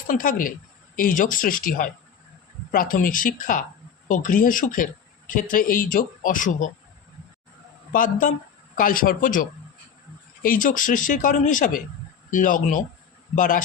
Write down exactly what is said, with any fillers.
থাকলে এই যোগ সৃষ্টি হয়। প্রাথমিক শিক্ষা ও গৃহে সুখের ক্ষেত্রে এই যোগ অশুভ। পাদ্দাম কালসর্প যোগ। এই যোগ সৃষ্টির কারণ হিসাবে লগ্ন বা